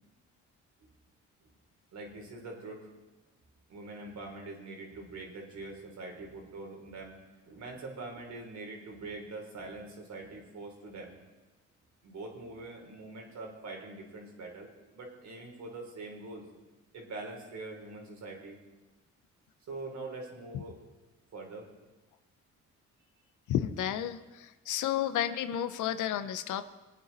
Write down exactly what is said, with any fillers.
Like, this is the truth. Women empowerment is needed to break the chair society put on them. Men's empowerment is needed to break the silence society forced to them. Both move- movements are fighting different battles, but aiming for the same goals: a balanced, fair human society. So now let's move further. Well, so when we move further on this topic,